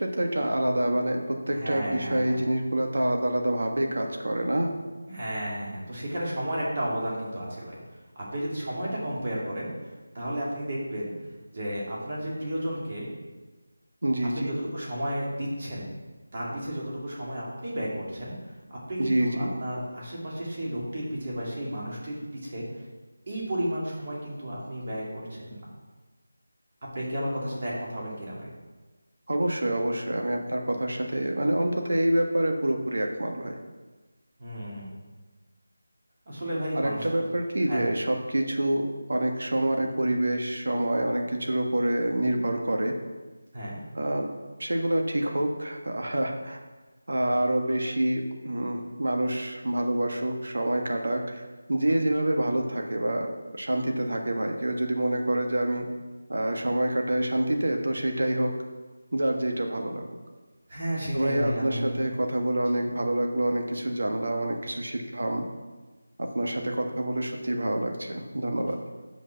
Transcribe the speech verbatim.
এটা তো একটা আলাদা মানে প্রত্যেকটা হ্যাঁ, হ্যাঁ, বিষয় এই হ্যাঁ। জিনিসগুলো তো আলাদা, আলাদা ভাবেই কাজ করে, না? হ্যাঁ, তো সেখানে সময়ের একটা অবদান কিন্তু আছে ভাই। আপনি যদি সময়টা কম্পেয়ার করেন, তাহলে আপনি দেখবেন যে আপনার যে প্রিয়জনকে জি, আপনি জি। যতটুকু সময় দিচ্ছেন, তার পিছে যতটুকু সময় আপনি ব্যয় করছেন, আপনি জি, কিন্তু জি। আপনার আশেপাশের সেই লোকটির পিছে বা সেই মানুষটির পিছে এই পরিমাণ সময় কিন্তু আপনি ব্যয় করছেন না। আপনি কি আমার কথার সাথে একমত হবেন কিনা ভাই? অবশ্যই, অবশ্যই। আমি আপনার কথার সাথে মানে অন্তত এই ব্যাপারে পুরোপুরি একমত ভাই। হুম, আসলে ভাই মানুষ আরেকটা ব্যাপার কি হ্যাঁ, যে হ্যাঁ। সবকিছু অনেক সময় পরিবেশ, সময় অনেক কিছুর উপরে নির্ভর করে। হ্যাঁ, আ সেগুলো ঠিক হোক। আহা আরো বেশি উম মানুষ ভালোবাসুক, সময় কাটাক। যে যেভাবে ভালো থাকে বা শান্তিতে থাকে ভাই। কেউ যদি মনে করে যে আমি আ সময় কাটাই শান্তিতে তো সেটাই হোক। যার যেটা ভালো লাগুক। হ্যাঁ, তো সেটাই ভাই ভাই আপনার আমি সাথে কথা বলে অনেক ভালো লাগলো। অনেক কিছু জানলাম, অনেক কিছু শিখলাম। আপনার সাথে কথা বলে সত্যিই ভালো লাগছে। ধন্যবাদ।